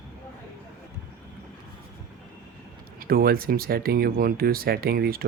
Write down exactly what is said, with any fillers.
Dual SIM setting. You want to use setting restore